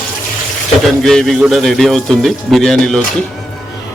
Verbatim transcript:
Chicken gravy కూడా ready అవుతుంది బిర్యానీలోకి.